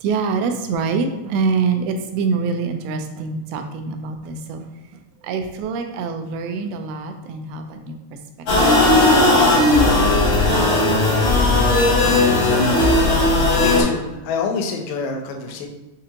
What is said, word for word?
Yeah, that's right. And it's been really interesting talking about this. So I feel like I learned a lot and have a new perspective. Me too. I always enjoy our conversation